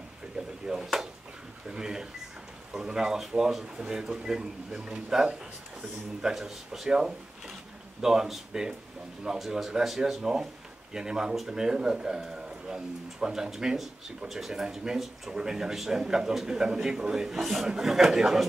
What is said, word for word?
que aquest aquí els, també per donar les flors, també tot ben, ben muntat, fet un muntatge especial. Doncs bé, doncs donar-los les gràcies, no? I animar-los també que durant uns quants anys més, si pot ser cent anys més, segurament ja no hi serem cap dels que estem aquí, però bé, no té res